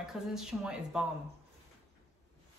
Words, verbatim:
My cousin's chamois is bomb.